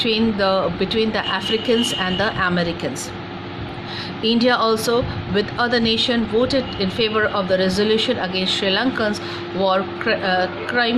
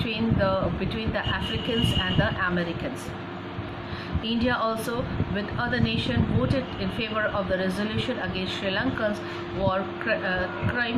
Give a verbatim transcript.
between the between the Africans and the Americans. India also, with other nations, voted in favor of the resolution against Sri Lanka's war cr- uh, crime